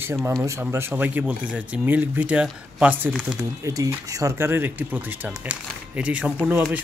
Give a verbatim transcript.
দেশের মানুষ আমরা সবাইকে বলতে চাইছি মিল্ক ভিটা পাঁচচরিত দুধ এটি সরকারের একটি প্রতিষ্ঠান, এটি সম্পূর্ণভাবে